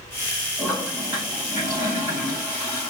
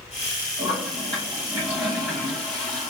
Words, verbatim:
(no speech)